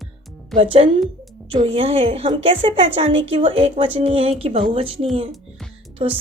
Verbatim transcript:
वचन जो यह है हम कैसे पहचाने कि वो एक वचनीय है कि बहुवचनीय है? तो